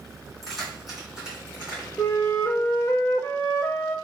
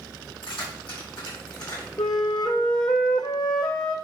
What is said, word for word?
(no speech)